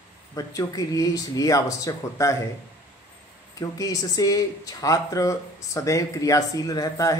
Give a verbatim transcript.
बच्चों के लिए इसलिए आवश्यक होता है क्योंकि इससे छात्र सदैव क्रियाशील रहता है,